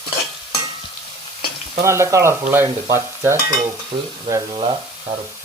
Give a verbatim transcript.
ഇപ്പം നല്ല കളർഫുള്ളായിട്ടുണ്ട്. പച്ച, ചുവപ്പ്, വെള്ള, കറുപ്പ്.